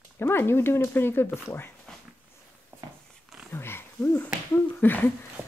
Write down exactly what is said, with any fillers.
Come on, you were doing it pretty good before. Okay. Woo, woo.